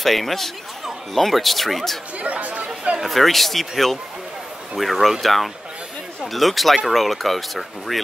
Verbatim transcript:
famous Lombard Street. A very steep hill with a road down. It looks like a roller coaster, really.